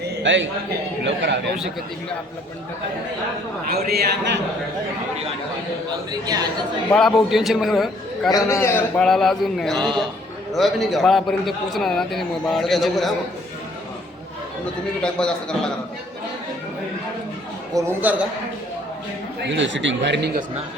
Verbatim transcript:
लवकर कौशिक आपला पण बाळा भाऊ टेन्शन मध्ये कारण बाळाला अजून बाळापर्यंत पोहोचणार ना त्याच्यामुळे बाळा टेन्शन तुम्ही टाइमपास जास्त करायला लागणार ओंकार का व्हिडिओ शूटिंग बाहेर निघस ना